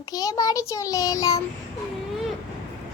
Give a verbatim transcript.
খেয়ে বাড়ি চলে এলাম।